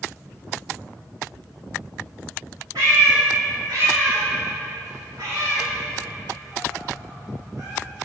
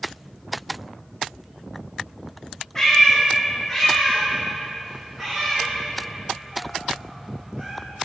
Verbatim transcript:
(no speech)